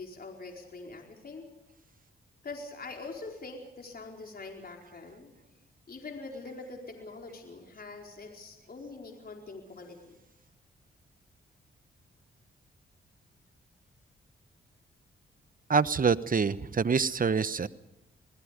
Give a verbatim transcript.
over-explain everything. Because I also think the sound design back then, even with limited technology, has its own unique haunting quality. Absolutely. The mysteries